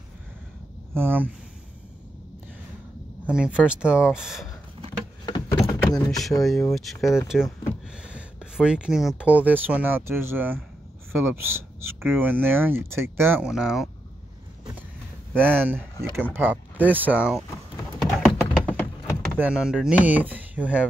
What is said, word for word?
Um, I mean, first off, let me show you what you gotta do. Before you can even pull this one out, there's a Phillips screw in there. You take that one out. Then you can pop this out. Then underneath you have